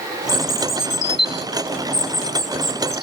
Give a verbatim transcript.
(no speech)